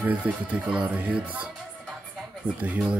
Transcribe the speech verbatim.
They could take a lot of hits with the healer.